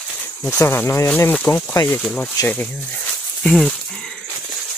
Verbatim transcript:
mà cho là nói nên một con khoai vậy thì lo trẻ